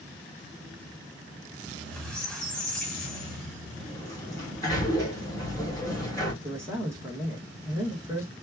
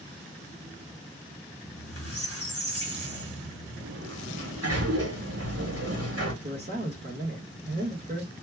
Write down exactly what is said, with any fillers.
There was silence for a minute, and then the first